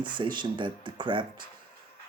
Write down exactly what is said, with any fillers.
sensation that the craft